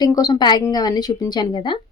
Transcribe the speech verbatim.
gifting కోసం packing అవన్నీ చూపించాను కదా,